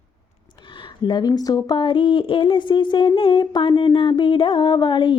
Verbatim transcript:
લવિંગ સોપારી એલસી છે ને પાનના બીડા વાળી